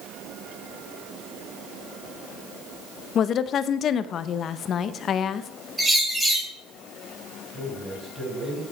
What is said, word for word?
Was it a pleasant dinner party last night? I asked. Oh, they're still waiting.